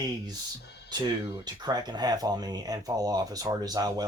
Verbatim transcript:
knees to to crack in half on me and fall off as hard as I well